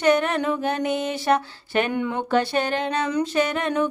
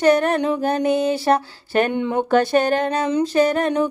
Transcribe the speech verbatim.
శరణు గణేశ షణ్ముఖ శరణం శరణు